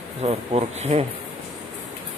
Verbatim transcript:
¿Por qué?